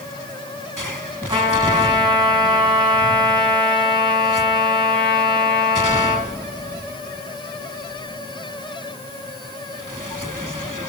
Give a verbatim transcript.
(no speech)